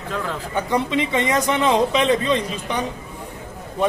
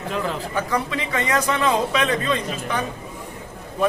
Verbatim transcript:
चल रहा है। कंपनी कहीं ऐसा ना हो, पहले भी हो हिंदुस्तान